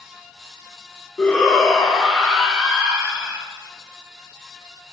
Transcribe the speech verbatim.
(no speech)